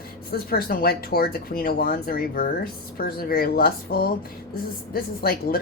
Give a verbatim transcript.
So this person went towards the Queen of Wands in reverse. This person is very lustful. This is this is like literally